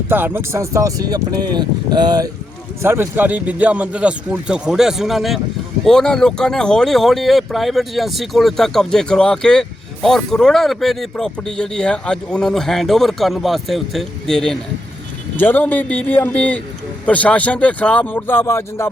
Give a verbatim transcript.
ਧਾਰਮਿਕ ਸੰਸਥਾ ਸੀ ਆਪਣੇ ਸਰਵ ਹਿਤਕਾਰੀ ਵਿਦਿਆ ਮੰਦਰ ਦਾ ਸਕੂਲ ਤੋਂ ਖੋੜਿਆ ਸੀ ਉਹਨਾਂ ਨੇ। ਉਹਨਾਂ ਲੋਕਾਂ ਨੇ ਹੌਲੀ ਹੌਲੀ ਇਹ ਪ੍ਰਾਈਵੇਟ ਏਜੰਸੀ ਕੋਲ ਤੱਕ ਕਬਜ਼ੇ ਕਰਵਾ ਕੇ ਔਰ ਕਰੋੜਾਂ ਰੁਪਏ ਦੀ ਪ੍ਰੋਪਰਟੀ ਜਿਹੜੀ ਹੈ ਅੱਜ ਉਹਨਾਂ ਨੂੰ ਹੈਂਡਓਵਰ ਕਰਨ ਵਾਸਤੇ ਉੱਥੇ ਦੇ ਰਹੇ ਨੇ। ਜਦੋਂ ਵੀ ਬੀ ਬੀ ਐਮ ਬੀ ਪ੍ਰਸ਼ਾਸਨ ਦੇ ਖਿਲਾਫ ਮੁਰਦਾਬਾਦ ਜਿੰਦਾ